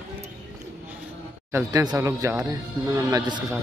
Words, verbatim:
चलते हैं, सब लोग जा रहे हैं, मैं मैजिस के साथ।